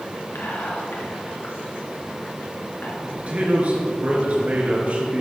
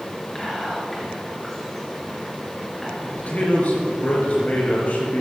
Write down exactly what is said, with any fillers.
Potatoes, bread is made of should be